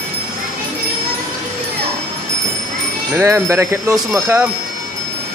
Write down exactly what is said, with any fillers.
Nenem bereketli olsun bakalım.